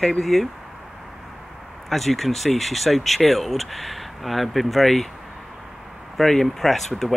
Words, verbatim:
Okay with you? As you can see, she's so chilled. I've been very, very impressed with the way